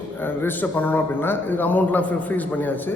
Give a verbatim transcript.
Register பண்ணணும் அப்படின்னா இதுக்கு அமௌண்ட்லாம் ஃப்ரீஸ் பண்ணியாச்சு.